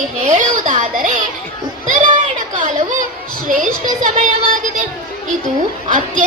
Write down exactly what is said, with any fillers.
ಹೇಳುವುದಾದರೆ ಉತ್ತರಾಯಣ ಕಾಲವು ಶ್ರೇಷ್ಠ ಸಮಯವಾಗಿದೆ. ಇದು ಅತ್ಯಂತ